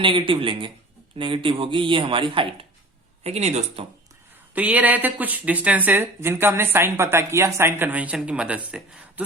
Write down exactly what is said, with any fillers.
Negative लेंगे, negative होगी ये हमारी हाइट, है कि नहीं दोस्तों। तो ये रहे थे कुछ डिस्टेंसेस जिनका हमने साइन पता किया साइन कन्वेंशन की मदद से।